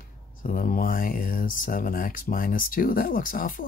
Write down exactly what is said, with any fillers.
So then y is seven x minus two. That looks awful